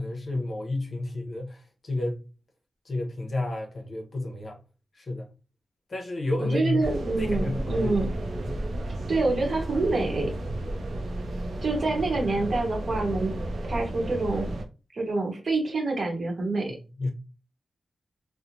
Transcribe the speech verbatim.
可能是某一群体的这个这个评价感觉不怎么样。是的，但是有我觉得这个，那感觉很好。嗯，对，我觉得它很美。就在那个年代的话，能拍出这种这种飞天的感觉，很美。